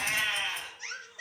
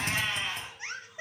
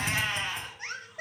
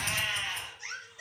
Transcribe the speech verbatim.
(no speech)